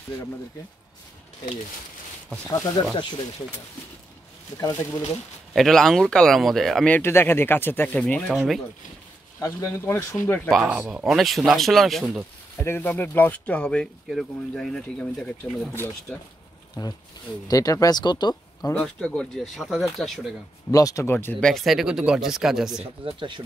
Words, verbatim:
আপনাদেরকে এই যে সাত হাজার চারশো টাকা সেটা কালারটা কি বলে দাও এটা হলো আঙ্গুর কালারের মধ্যে আমি একটু দেখা দিই কাছে তো একটা মিনিট কামাল ভাই কাজগুলো কিন্তু অনেক সুন্দর একটা কাজ বাবা অনেক সুন্দর আসলে অনেক সুন্দর এটা কিন্তু আপনাদের ব্লাউজটা হবে কি রকম আমি জানি না ঠিক আমি দেখাচ্ছি আমাদের ব্লাউজটা তো এটার প্রাইস কত ব্লাউজটা গর্জিয়াস সাত হাজার চারশো টাকা ব্লাউজটা গর্জিয়াস ব্যাক সাইডে কিন্তু গর্জিয়াস কাজ আছে সাত হাজার চারশো